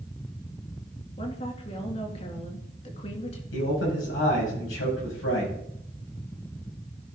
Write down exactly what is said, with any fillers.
One fact we all know, Carolyn: the Queen returned. He opened his eyes and choked with fright.